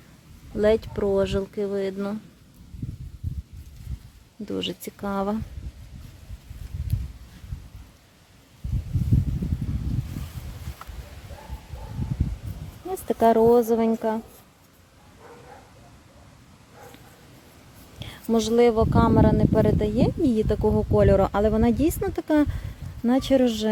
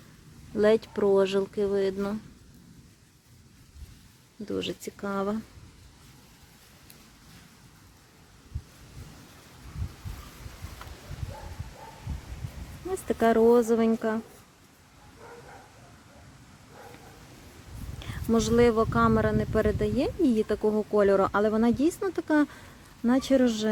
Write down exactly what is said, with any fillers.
Ледь прожилки видно. Дуже цікава. Ось така розовенька. Можливо, камера не передає її такого кольору, але вона дійсно така, наче рожева.